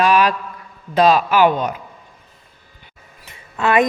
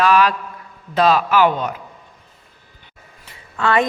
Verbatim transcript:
Clock, the hour. I